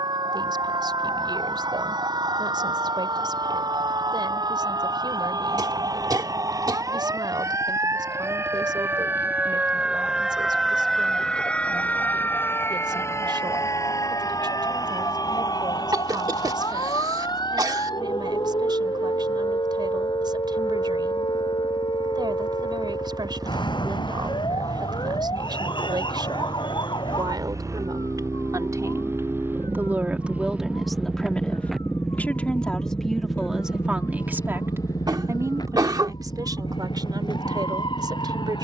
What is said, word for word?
these past few years, though, not since his wife disappeared. Then, his sense of humor being strongly developed, he smiled to think of this commonplace old lady making allowances for the splendid bit of femininity he had seen on the shore. If the picture turns out as beautiful as I thought I expected, I might put it in my exhibition collection under the title, A September Dream. There, that's the very expression that Linda Oliver felt the fascination of the lake shore. Wild, remote, untamed. The lure of the wilderness and the primitive. The picture turns out as beautiful as I fondly expect. I mean to put it in my exhibition collection under the title, A September Dream.